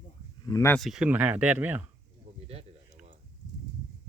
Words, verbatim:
มันน่าสิขึ้นมาหาแดดไหมอ่ะ